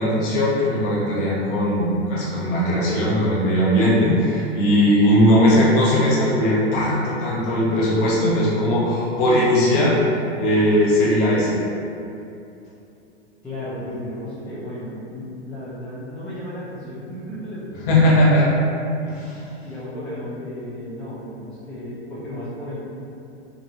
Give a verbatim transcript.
atención, que me conectaría con, pues, con la creación, con el medio ambiente, y y no me sa no se me saldría tanto, tanto el presupuesto. Entonces, como por iniciar, eh, sería ese. Claro, uy, digamos que, bueno, mm, la verdad no me llama la atención lo que me estás contando. Digamos, bueno, eh, no, digamos que, porque no vas por ahí.